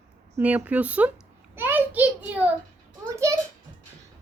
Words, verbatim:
Ne yapıyorsun? Ben gidiyorum. Bugün